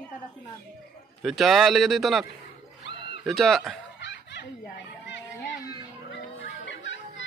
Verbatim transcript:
Chicha, halika dito nak. Chicha.